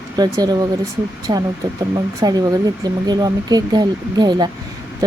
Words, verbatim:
प्रचार वगैरे खूप छान होतं. तर मग साडी वगैरे घेतली. मग गेलो आम्ही केक घ्याय घ्यायला. तर